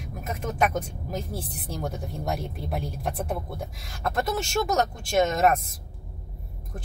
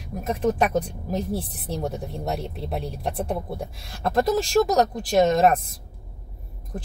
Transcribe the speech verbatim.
Мы как-то вот так вот, мы вместе с ним вот это в январе переболели, двадцатого года. А потом еще была куча раз.